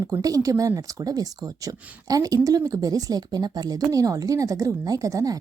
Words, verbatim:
అనుకుంటే ఇంకేమైనా నట్స్ కూడా వేసుకోవచ్చు. అండ్ ఇందులో మీకు బెర్రీస్ లేకపోయినా పర్లేదు, నేను ఆల్రెడీ నా దగ్గర ఉన్నాయి కదా అని